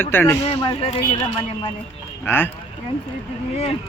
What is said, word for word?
ಮನೆ ಮನೆ